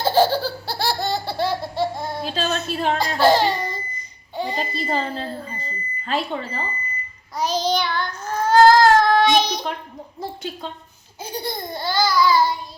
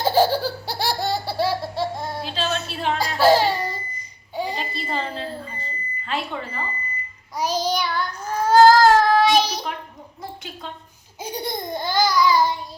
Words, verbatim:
এটা আবার কি ধরনের হাসি? এটা কি ধরনের হাসি? হাই করে দাও। মুখ ঠিক কর, মুখ ঠিক কর।